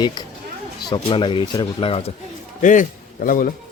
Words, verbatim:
एक स्वप्ननगरी. विचारा कुठल्या गावचं. ए त्याला बोलो.